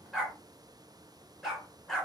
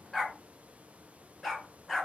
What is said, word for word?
(no speech)